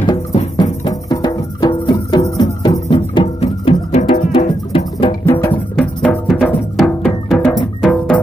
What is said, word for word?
(no speech)